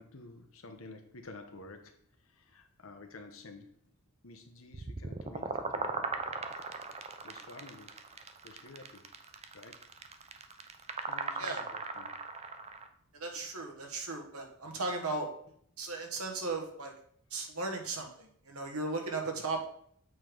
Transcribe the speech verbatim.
do something like we cannot work, uh, we cannot send messages, we cannot communicate with family, with relatives, right? Yeah. Yeah, that's true. That's true. But I'm talking about s- in sense of like s- learning something. You know, you're looking up a top